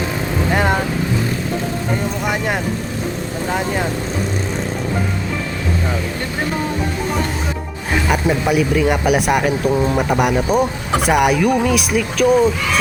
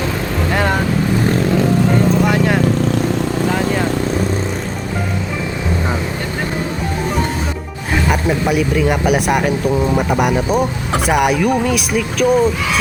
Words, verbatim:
Ayan ha. Ayan yung mukha niya. Tandaan niya. At nagpalibre nga pala sa akin tong mataba na to sa Yumi Slick Chot.